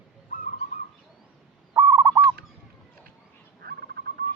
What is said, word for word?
(no speech)